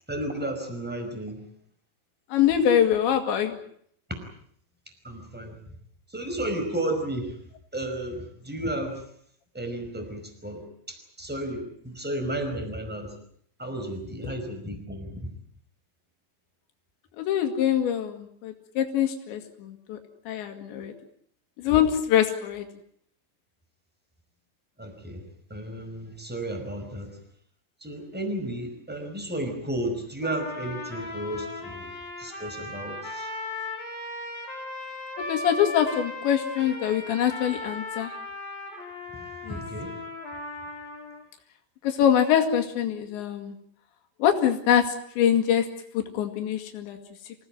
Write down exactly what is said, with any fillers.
Hello, good afternoon. How you doing? I'm doing very well. What about you? I'm fine. So this one you called me. Uh, do you have any topic to call? Sorry, sorry. Mind my mind out. How was your day? How is your day going? Although it's going well, but it's getting stressful, to- tiring already. It's even stressful already. Okay. Um, sorry about that. So anyway, uh, this one you called. Do you have anything for us to discuss about? Okay, so I just have some questions that we can actually answer. Yes. Okay. Okay, so my first question is um, what is that strangest food combination that you secretly